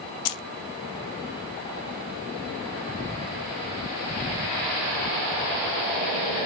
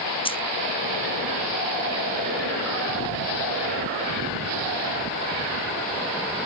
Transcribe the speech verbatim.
(no speech)